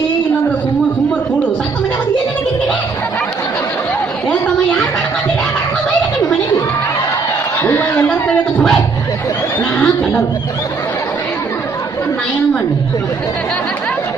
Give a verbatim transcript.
ಇಲ್ಲಾಂದ್ರೆ ಸುಮ್ಮ ಸುಮ್ಮ ಕೂಡು ಸತ್ತ ಮನೆ ಮಂದಿ ಏನೇನು ಕಿರಿಕಿರಿ ಏ ತಮ್ಮ ಯಾರು ಕಳ್ಕೊಂತೀರಾ ಕಳ್ಕೊಂಡು ಬೈರಕಂಡು ಮನೆಗೆ ಹೂವ ಎಲ್ಲರ ಕೈಬೇಕು ನಾ ಕಲ್ಲರು ನಾ ಏನು ಮಾಡಿ